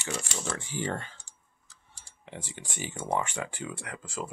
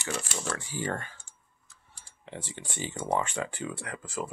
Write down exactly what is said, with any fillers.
Got a filter in here. As you can see, you can wash that too with a HEPA filter.